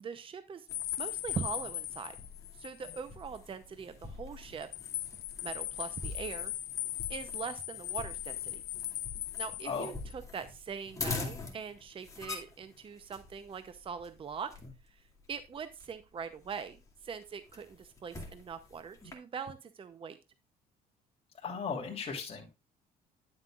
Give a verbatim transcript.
The ship is mostly hollow inside, so the overall density of the whole ship, metal plus the air, is less than the water's density. Now, if oh. you took that same metal and shaped it into something like a solid block, it would sink right away, since it couldn't displace enough water to balance its own weight. Oh, interesting.